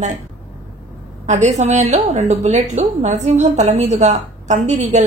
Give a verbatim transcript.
అదే సమయంలో రెండు బుల్లెట్లు నరసింహం తల మీదుగా కందిరీగల్